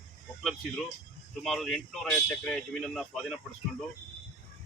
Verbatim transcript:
ಒಕ್ಕಲೆಬ್ಸಿದ್ರು. ಸುಮಾರು ಎಂಟುನೂರ ಐವತ್ತು ಎಕರೆ ಜಮೀನನ್ನು ಸ್ವಾಧೀನಪಡಿಸ್ಕೊಂಡು